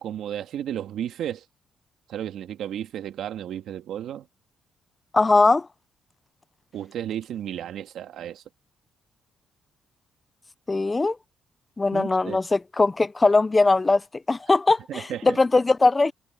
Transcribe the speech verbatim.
como de decirte los bifes. ¿Sabes lo que significa bifes de carne o bifes de pollo? Ajá, Ustedes le dicen milanesa a eso. sí. Bueno, No no, no sé. sé con qué colombiano hablaste. De pronto es de otra región.